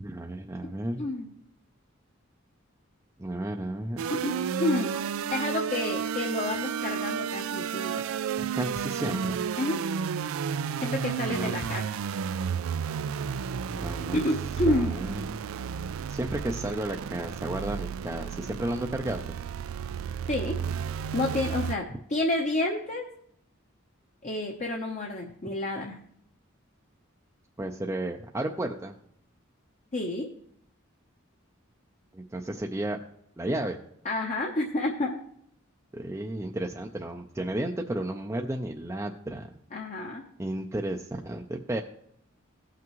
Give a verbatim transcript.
A ver, a ver. A ver, a ver. Es algo que, que lo andas cargando casi. Casi siempre. Uh-huh. Eso que sale de la casa. Siempre que salgo de la casa, guarda mi casa. ¿Y siempre lo ando cargando? Sí. No tiene, o sea, tiene dientes, eh, pero no muerde ni ladra. Puede ser. Eh, ¿Abre puerta? Sí. Entonces sería la llave. Ajá. Sí, interesante, ¿no? Tiene dientes, pero no muerde ni ladra. Ajá. Interesante. Pero